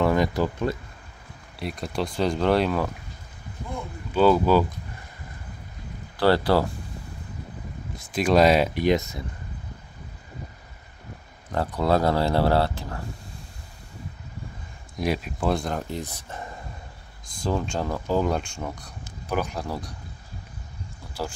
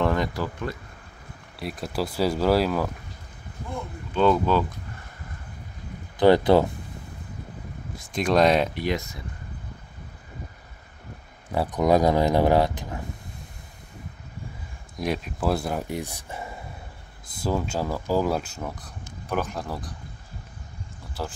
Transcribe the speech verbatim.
ne topli. I kad to sve zbrojimo, bog, bog, to je to. Stigla je jesen. Nakon lagano je na vratima. Lijepi pozdrav iz sunčano, oblačnog, prohladnog